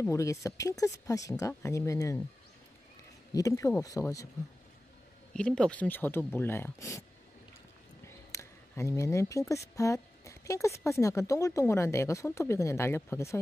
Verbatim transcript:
모르겠어. 핑크 스팟인가? 아니면은 이름표가 없어가지고. 이름표 없으면 저도 몰라요. 아니면은 핑크 스팟. 핑크 스팟은 약간 동글동글한데 얘가 손톱이 그냥 날렵하게 서